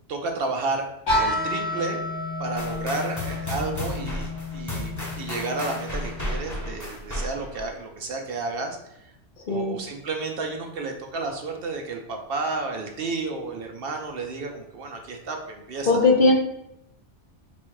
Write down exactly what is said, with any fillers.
toca trabajar el triple para lograr algo y, y, y llegar a la meta que quieres, de, de sea lo que, lo que sea que hagas. Sí. O simplemente hay unos que les toca la suerte de que el papá, el tío o el hermano le diga como que bueno, aquí está, pues empieza. Porque tiene,